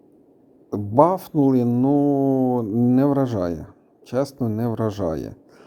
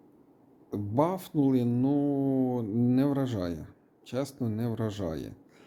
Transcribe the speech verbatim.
Бафнули, ну не вражає. Чесно, не вражає.